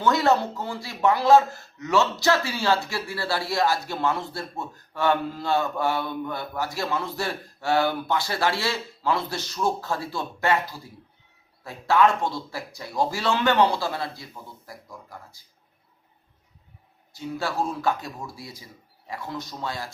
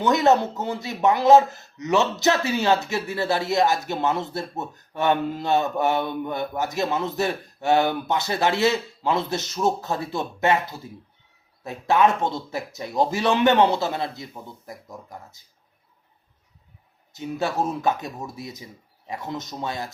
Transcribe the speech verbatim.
মহিলা মুখ্যমন্ত্রী, বাংলার লজ্জা তিনি আজকের দিনে দাঁড়িয়ে আজকে মানুষদের আজকে মানুষদের পাশে দাঁড়িয়ে মানুষদের সুরক্ষা দিতে ব্যর্থ তিনি। তাই তার পদত্যাগ চাই, অবিলম্বে মমতা ব্যানার্জির পদত্যাগ দরকার আছে। চিন্তা করুন কাকে ভোট দিয়েছেন, এখনো সময় আছে।